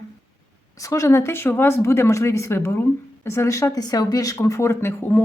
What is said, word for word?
Схоже на те, що у вас буде можливість вибору залишатися у більш комфортних умовах